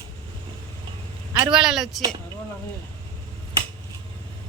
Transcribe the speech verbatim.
அருவாளால வச்சு